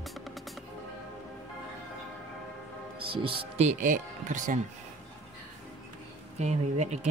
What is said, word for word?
sixty-eight percent. Okay, we wait again.